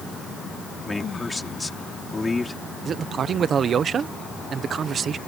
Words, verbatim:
Many persons believed... Is it the parting with Alyosha? And the conversation?